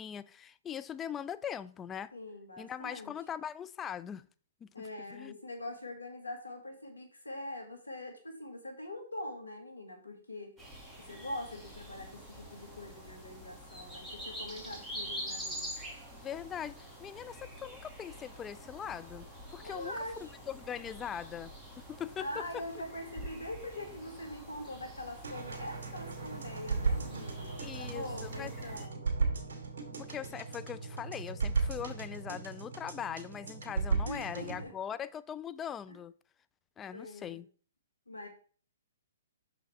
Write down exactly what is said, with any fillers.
E isso demanda tempo, né? Sim, Ainda mais quando tá bastante. bagunçado. É, esse negócio de organização, eu percebi que você, você, tipo assim, você tem um dom, né, menina? Porque você gosta de trabalhar com esse tipo de coisa, de organização, né? Você tinha comentado comigo pra mim. Verdade. Menina, sabe que eu nunca pensei por esse lado? Porque eu nunca fui muito organizada. Ah, eu já percebi desde o dia que você me contou daquelas coisas, né? Aquelas sobremesas, né? Que tá bom, Isso, mas então. porque eu, se- foi o que eu te falei, eu sempre fui organizada no trabalho, mas em casa eu não era. E agora que eu tô mudando. É, não Sim, sei. mas